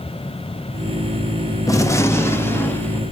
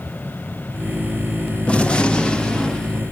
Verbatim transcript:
(no speech)